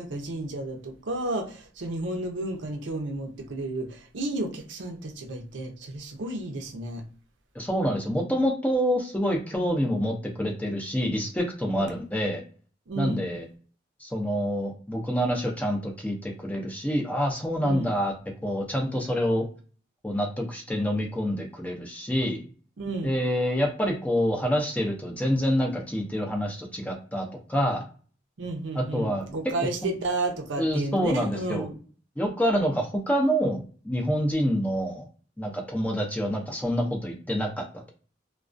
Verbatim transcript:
なんか神社だとか、そう日本の文化に興味持ってくれるいいお客さんたちがいて、それすごいいいですね。そうなんですよ。もともとすごい興味も持ってくれてるし、リスペクトもあるんで、うなんん、で、その、僕の話をちゃんと聞いてくれるし、ああ、そうなんうん、だって、こう、ちゃんとそれをこう納得して飲み込んでくれるし、うん、で、やっぱりこう話してると全然なんか聞いてる話と違ったとか、うん、うん、あとうん。は誤結構解してたとかっていうのそうなんね。ですよ。うん、よくあるのが他の日本人のなんか友達はなんかそんなこと言ってなかったと。